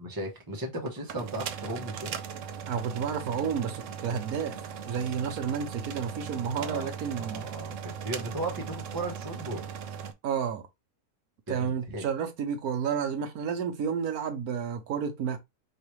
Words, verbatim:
مشاكل. مش انت كنت لسه ما بتعرفش تعوم من شويه؟ انا كنت بعرف اعوم بس كنت هداف زي ناصر منسي كده، مفيش المهارة ولكن بتقع في بياخد كوره شوت جول. اه تمام. جامد حلو. اتشرفت بيك والله العظيم، احنا لازم في يوم نلعب آه، كرة ماء.